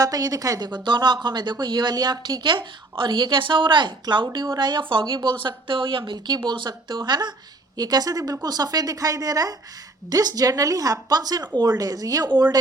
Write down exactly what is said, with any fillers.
आता है, ये दिखाई देखो दोनों आंखों में, देखो ये वाली आंख ठीक है और ये कैसा हो रहा है, क्लाउडी हो रहा है, या फॉगी बोल सकते हो या मिल्की बोल सकते हो, है ना। ये कैसे थी, बिल्कुल सफ़ेद दिखाई दे रहा है। This generally happens in old age, ये ओल्ड